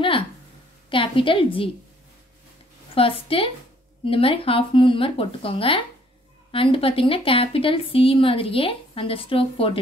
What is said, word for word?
ना capital G first இந்த மாதிரி half moon மாதிரி போட்டுக்கோங்க and பாத்தீங்கன்னா capital C மாதிரியே அந்த stroke போட்டு